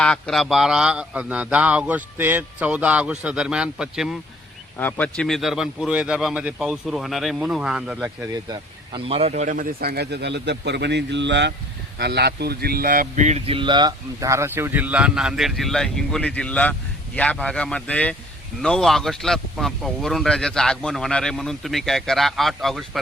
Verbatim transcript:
अकरा बारा दहा ऑगस्ट ते चौदा ऑगस्ट दरम्यान पश्चिम पश्चिम विदर्भ आणि पूर्व विदर्भामध्ये पाऊस सुरू होणार आहे म्हणून हा अंदाज लक्षात घ्यायचा. आणि मराठवाड्यामध्ये सांगायचं झालं तर परभणी जिल्हा, लातूर जिल्हा, बीड जिल्हा, धाराशिव जिल्हा, नांदेड जिल्हा, हिंगोली जिल्हा या भागामध्ये नऊ ऑगस्टला वरुण राजाचं आगमन होणार आहे म्हणून तुम्ही काय करा आठ ऑगस्ट